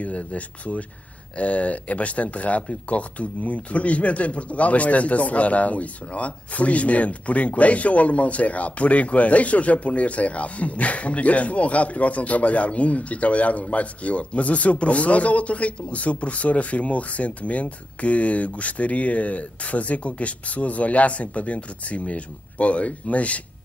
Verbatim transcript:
das pessoas. Uh, é bastante rápido, corre tudo muito... Felizmente em Portugal bastante não é assim tão acelerado. Rápido como isso, não é? Felizmente, Felizmente, por enquanto. Deixa o alemão ser rápido. Por enquanto. Deixa o japonês ser rápido. Eles que vão rápido gostam de trabalhar muito e trabalhar mais que outros. Mas o seu professor, nós, outro ritmo. O seu professor afirmou recentemente que gostaria de fazer com que as pessoas olhassem para dentro de si mesmo. Pois. Mas